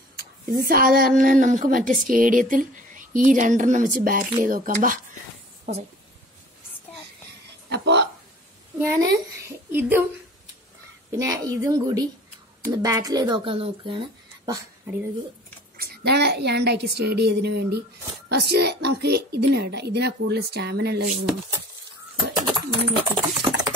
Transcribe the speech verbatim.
ഇത് സാധാരണ നമുക്ക് മറ്റേ സ്റ്റേഡിയത്തിൽ ഈ രണ്ടെണ്ണം വെച്ച് ബാറ്റിൽ ചെയ്ത് നോക്കാം. ബാ അപ്പോ ഞാന് ഇതും പിന്നെ ഇതും കൂടി ഒന്ന് ബാറ്റിൽ ചെയ്ത് നോക്കാൻ നോക്കുകയാണ്. ബാ അടിയിലേക്ക് ഇതാണ് ഞാൻ ഉണ്ടാക്കിയ സ്റ്റേഡിയം ഇതിനു വേണ്ടി. ഫസ്റ്റ് നമുക്ക് ഇതിനാ ഇതിനാ കൂടുതൽ സ്റ്റാമിന ഉള്ളത്.